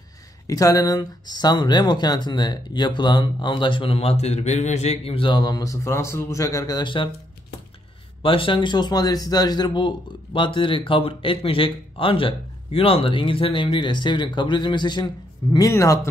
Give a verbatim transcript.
İtalya'nın Sanremo kentinde yapılan anlaşmanın maddeleri belirlenecek. İmzalanması Fransa'da olacak arkadaşlar. Başlangıç Osmanlı Devleti idarecileri bu maddeleri kabul etmeyecek. Ancak Yunanlar İngiltere'nin emriyle Sevr'in kabul edilmesi için Milne hattını